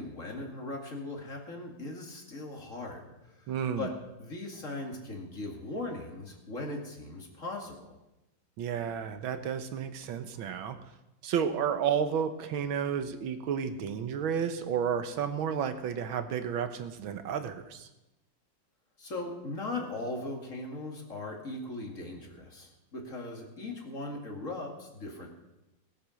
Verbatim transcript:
when an eruption will happen is still hard. Mm. But these signs can give warnings when it seems possible. Yeah, that does make sense now. So, are all volcanoes equally dangerous, or are some more likely to have big eruptions than others? So, not all volcanoes are equally dangerous because each one erupts differently.